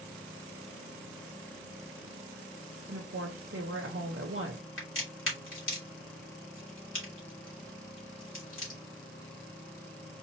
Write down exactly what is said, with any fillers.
And of course, they were at home at once.